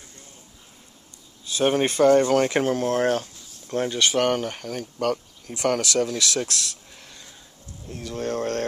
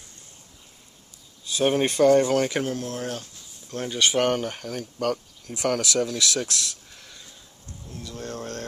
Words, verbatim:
seventy-five Lincoln Memorial. Glenn just found, I think about, he found a seventy-six. He's way over there.